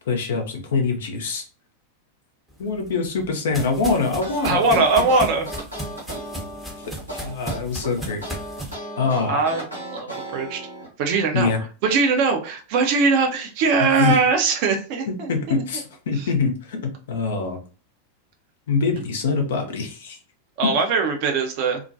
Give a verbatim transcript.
push-ups, and plenty of juice. I want to be a Super Saiyan. I wanna, I wanna, I wanna, I wanna. Uh, that was so great. Oh. I love Abridged. Vegeta, no. Yeah. Vegeta, no. Vegeta, yes. Oh. Bibbidi, son of Bobbidi. Oh, my favorite bit is the